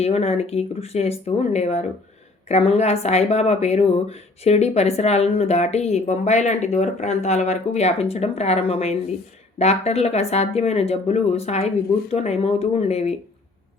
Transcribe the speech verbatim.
జీవనానికి కృషి చేస్తూ ఉండేవారు. క్రమంగా సాయిబాబా పేరు షిరిడి పరిసరాలను దాటి బొంబాయి లాంటి దూర ప్రాంతాల వరకు వ్యాపించడం ప్రారంభమైంది. డాక్టర్లకు అసాధ్యమైన జబ్బులు సాయి విభూతితో నయమవుతూ ఉండేవి.